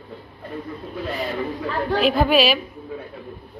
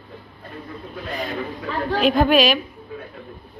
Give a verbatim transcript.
এইভাবে